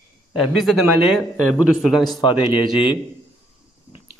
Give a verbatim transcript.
Biz də deməli bu düsturdan istifadə edəcəyik.